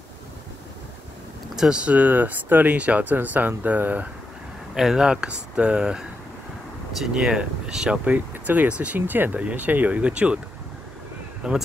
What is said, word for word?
这是斯特林小镇上的 Enlax 的纪念小碑，这个也是新建的，原先有一个旧的。